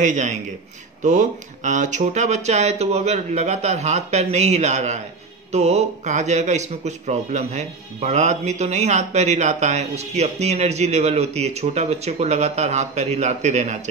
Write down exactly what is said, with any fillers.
जाएंगे। तो छोटा बच्चा है तो वो अगर लगातार हाथ पैर नहीं हिला रहा है तो कहा जाएगा इसमें कुछ प्रॉब्लम है। बड़ा आदमी तो नहीं हाथ पैर हिलाता है, उसकी अपनी एनर्जी लेवल होती है, छोटा बच्चे को लगातार हाथ पैर हिलाते रहना चाहिए।